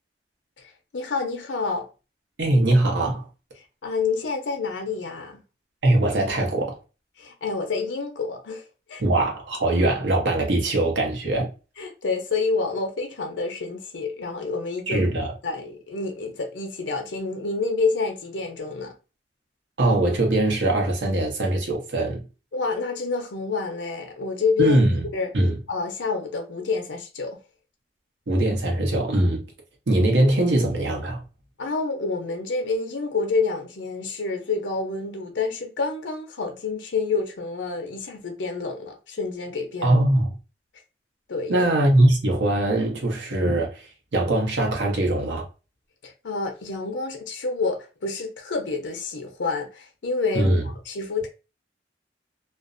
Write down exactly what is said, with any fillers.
你好，你好，哎，你好。啊，你现在在哪里呀？哎，我在泰国。哎，我在英国，哇，好远，绕半个地球，感觉。对，所以网络非常的神奇，然后我们依旧是的。在你在一起聊天。你你那边现在几点钟呢？哦，我这边是二十三点三十九分。哇，那真的很晚嘞，我这边是嗯嗯，呃下午的五点三十九。五点三十九。嗯，你那边天气怎么样啊？啊，我们这边英国这两天是最高温度，但是刚刚好今天又成了一下子变冷了，瞬间给变冷。哦，对，那你喜欢就是阳光沙滩这种吗？呃，阳光是，其实我不是特别的喜欢，因为我嗯皮肤